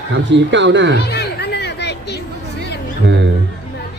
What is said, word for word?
ทำชีก้าวหน้าเออ